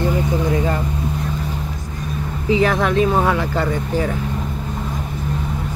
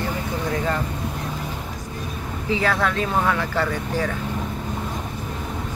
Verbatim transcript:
Yo me congregaba y ya salimos a la carretera.